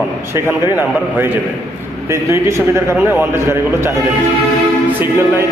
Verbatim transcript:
সেখানকারই number হয়ে যাবে। এই দুইটি সুবিধার কারণে ওয়ানডেজ গাড়িগুলো চাহিদা বেশি। Signal light